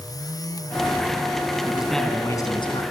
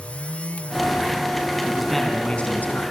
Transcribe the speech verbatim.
It's been a noisy time.